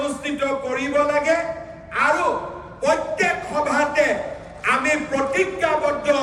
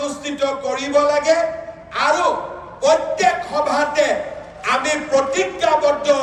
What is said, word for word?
অনুষ্ঠিত কৰিব লাগে আৰু প্ৰত্যেক সভাতে আমি প্ৰতিজ্ঞাবদ্ধ